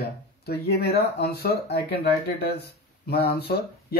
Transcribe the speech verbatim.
तो ये मेरा answer, I can write it as my answer.